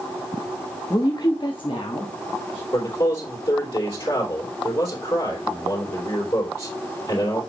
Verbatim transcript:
Will you confess now? Toward the close of the third day's travel, there was a cry from one of the rear boats, and an